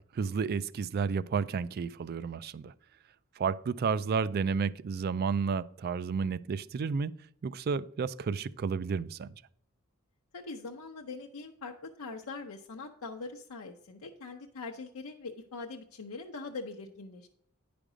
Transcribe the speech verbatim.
Hızlı eskizler yaparken keyif alıyorum aslında. Farklı tarzlar denemek zamanla tarzımı netleştirir mi yoksa biraz karışık kalabilir mi sence? Tabii zamanla denediğin farklı tarzlar ve sanat dalları sayesinde kendi tercihlerin ve ifade biçimlerin daha da belirginleşir.